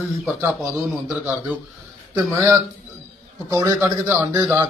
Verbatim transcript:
ਪਰਚਾ ਪਾ ਦਿਓ, ਉਹਨੂੰ ਅੰਦਰ ਕਰ ਦਿਓ। ਤੇ ਮੈਂ ਪਕੌੜੇ ਕੱਢ ਕੇ ਤੇ ਆਂਡੇ ਲਾ